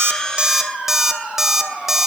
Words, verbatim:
(no speech)